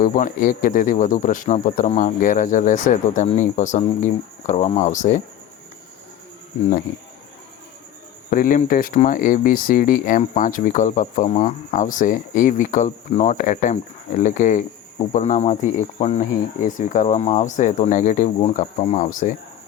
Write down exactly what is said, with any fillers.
કોઈપણ એક કે તેથી વધુ પ્રશ્નપત્રમાં ગેરહાજર રહેશે તો તેમની પસંદગી કરવામાં આવશે નહીં. પ્રિલિમ ટેસ્ટમાં એ બી સી ડી એમ પાંચ વિકલ્પ આપવામાં આવશે. એ વિકલ્પ નોટ એટેમ્પ્ટ એટલે કે ઉપરનામાંથી એક પણ નહીં એ સ્વીકારવામાં આવશે તો નેગેટિવ ગુણ કાપવામાં આવશે